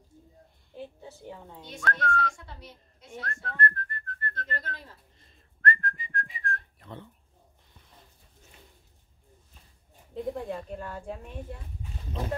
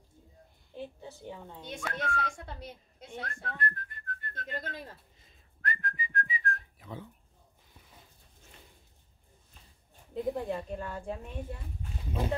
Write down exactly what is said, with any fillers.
Esta se llama una hembra. Y esa, y esa, esa también. Esa, esa. esa. Y creo que no iba. Llámalo. Vete para allá, que la llame ella. No.